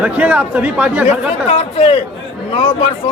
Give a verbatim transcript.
रखिएगा आप सभी पार्टियां घर घर तक। नौ वर्षों